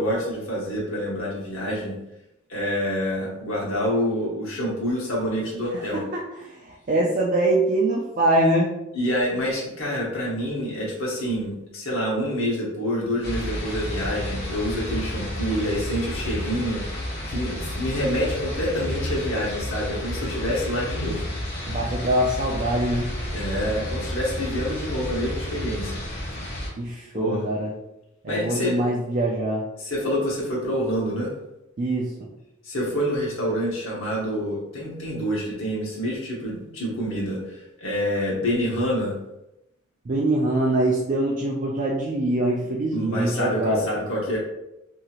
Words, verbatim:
gosto de fazer para lembrar de viagem é guardar o, o shampoo e o sabonete do hotel. Essa daí que não faz, né? E aí, mas, cara, pra mim é tipo assim, sei lá, um mês depois, dois meses depois da viagem, eu uso aquele shampoo e aí sente o cheirinho que me remete completamente à viagem, sabe? É como se eu estivesse lá de novo. Bate aquela saudade, né? É, como se estivesse vivendo de novo a mesma experiência. Que show, cara. É bom demais viajar. Você falou que você foi pra Orlando, né? Isso. Você foi num restaurante chamado... Tem, tem dois que tem esse mesmo tipo de comida. É Benihana. Benihana, esse daí eu não tive vontade de ir, ó, infelizmente. Mas sabe, sabe qual que é?